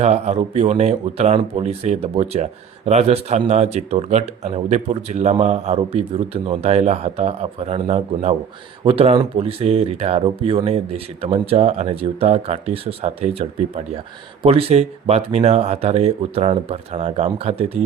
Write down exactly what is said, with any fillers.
આરોપીઓને ઉત્તરાયણ પોલીસે દબોચ્યા। રાજસ્થાનના ચિત્તોડગઢ અને ઉદયપુર જિલ્લામાં આરોપી વિરુદ્ધ નોંધાયેલા હતા અપહરણના ગુનાઓ। ઉત્તરાયણ પોલીસે રીઢા આરોપીઓને દેશી તમંચા અને જીવતા કાટીસ સાથે ઝડપી પાડ્યા। પોલીસે બાતમીના આધારે ઉત્તરાયણ ભરથાણા ગામ ખાતેથી